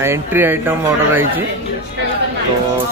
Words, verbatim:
entry item order रही तो